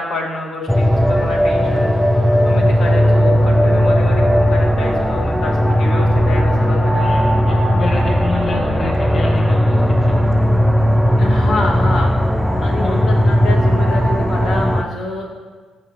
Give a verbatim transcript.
पाडणं गोष्टी मला टेन्शन मग ते करायचो कंटिन्यू मध्ये मध्ये फोन करत राहायचो मग तास किती व्यवस्थित आहे कसं बघायला ते म्हणलं हां हां आणि म्हणतात ना त्या जिम्मेदारीने मला माझं